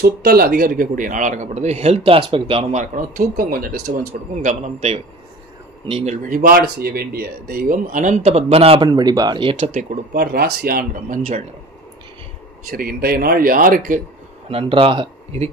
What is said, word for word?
சுத்தல் அதிகரிக்கக்கூடிய நாளாக இருக்கப்படுது. Health aspect கவனமாக இருக்கணும். தூக்கம் கொஞ்சம் டிஸ்டர்பன்ஸ் கொடுக்கும், கவனம் தேவை. நீங்கள் வழிபாடு செய்ய வேண்டிய தெய்வம் அனந்த பத்மநாபன் வழிபாடு ஏற்றத்தை கொடுப்பார். ராசியான் மஞ்சள் நிறம். சரி, இன்றைய நாள் யாருக்கு நன்றாக